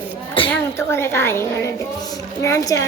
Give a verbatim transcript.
അങ്ങനത്തെ കുറേ കാര്യങ്ങളുണ്ട്. ഞാൻ